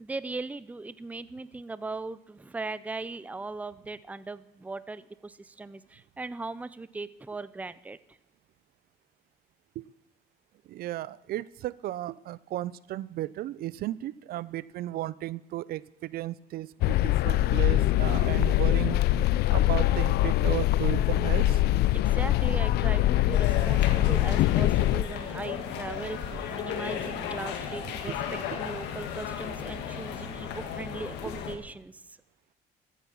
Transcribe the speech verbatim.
They really do. It made me think about fragile all of that underwater ecosystem is and how much we take for granted. Yeah, it's a, co- a constant battle, isn't it? Uh, between wanting to experience this beautiful place uh, and worrying about the impact our tourism has. Exactly, I try to be responsible as possible when I travel, minimizing plastic, respecting local customs, and choosing eco friendly accommodations.